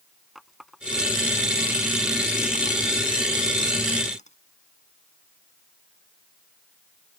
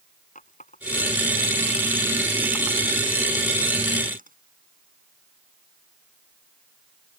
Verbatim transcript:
(no speech)